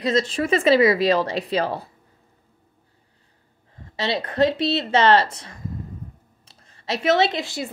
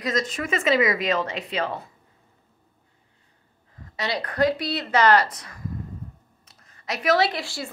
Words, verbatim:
Because the truth is going to be revealed, I feel. And it could be that... I feel like if she's